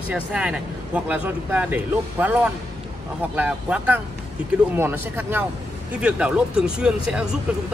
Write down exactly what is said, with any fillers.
xe sai này, hoặc là do chúng ta để lốp quá lon hoặc là quá căng thì cái độ mòn nó sẽ khác nhau. Cái việc đảo lốp thường xuyên sẽ giúp cho chúng ta